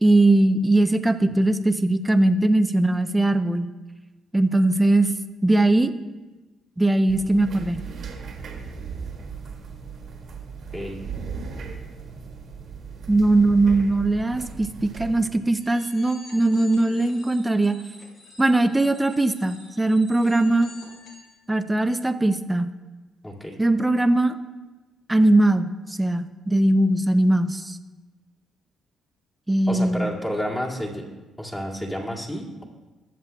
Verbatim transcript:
y, y ese capítulo específicamente mencionaba ese árbol. Entonces, de ahí, de ahí es que me acordé. Eh, No, no, no, no le das pistica, no, es que pistas, no, no, no, no le encontraría. Bueno, ahí te di otra pista, o sea, era un programa, a ver, te voy a dar esta pista, ok. era un programa animado, o sea, de dibujos animados. O sea, pero Eh, el programa se, ll- o sea, se llama así.